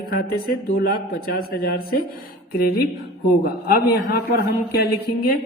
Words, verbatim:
खाते से दो लाख पचास हजार से क्रेडिट होगा। अब यहाँ पर हम क्या लिखेंगे,